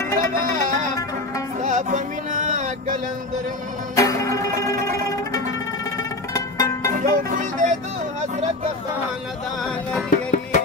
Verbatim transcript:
सभा स्थापमिना कलंदरम यो दिल दे दो हजरत खानदान